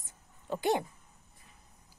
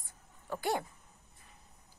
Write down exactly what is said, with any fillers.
Okay.